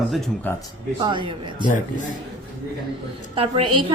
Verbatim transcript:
ঝুমকা আছে। তারপরে এই